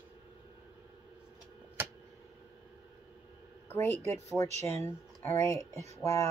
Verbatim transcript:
Great good fortune. All right. Wow.